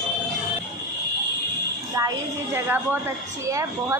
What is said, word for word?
guys ये जगह बहुत अच्छी है, बहुत